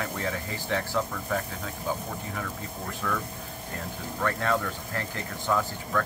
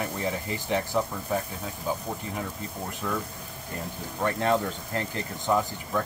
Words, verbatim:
We had a haystack supper. In fact, I think about fourteen hundred people were served. And right now there's a pancake and sausage breakfast.